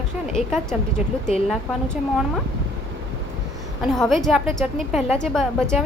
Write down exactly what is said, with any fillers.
લાગશે અને એકાદ ચમચી જેટલું તેલ નાખવાનું છે મોણમાં. અને હવે જે આપણે ચટણી પહેલાં જે બચાવી